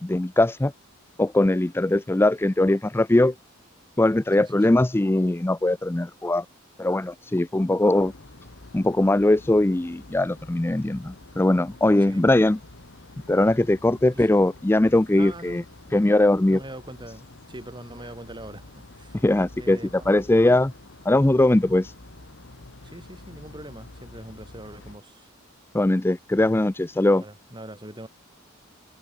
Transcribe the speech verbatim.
de mi casa o con el internet del celular, que en teoría es más rápido, cual me traía problemas y no podía terminar de jugar. Pero bueno, sí, fue un poco, un poco malo eso y ya lo terminé vendiendo. Pero bueno, oye, Brian, perdona que te corte, pero ya me tengo que ir, Ah, que, que es mi hora de no dormir. me he dado cuenta. Sí, perdón, no me he dado cuenta de la hora. Así que si Eh, te parece ya, hablamos en otro momento, pues. sí, sí, sí, ningún problema. Siempre es un placer hablar con vos. Nuevamente, que tengas buenas noches, hasta luego. Bueno, un abrazo, que te